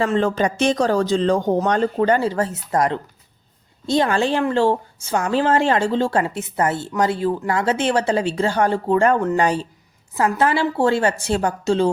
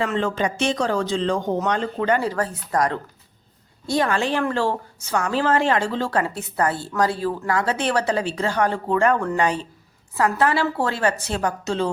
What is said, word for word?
ఆలయంలో ప్రత్యేక రోజుల్లో హోమాలు కూడా నిర్వహిస్తారు. ఈ ఆలయంలో స్వామివారి అడుగులు కనిపిస్తాయి మరియు నాగదేవతల విగ్రహాలు కూడా ఉన్నాయి. సంతానం కోరి వచ్చే భక్తులు